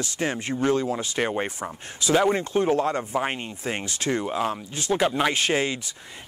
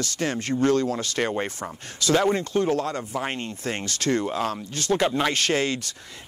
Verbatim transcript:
the stems you really want to stay away from. So that would include a lot of vining things too. Um, just look up nightshades